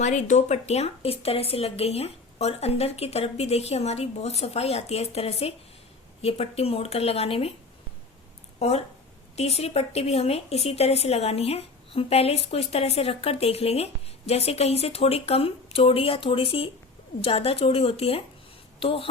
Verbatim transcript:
हमारी दो पट्टियां इस तरह से लग गई हैं और अंदर की तरफ भी देखिए हमारी बहुत सफाई आती है इस तरह से ये पट्टी मोड़कर लगाने में। और तीसरी पट्टी भी हमें इसी तरह से लगानी है। हम पहले इसको इस तरह से रखकर देख लेंगे, जैसे कहीं से थोड़ी कम चौड़ी या थोड़ी सी ज्यादा चौड़ी होती है तो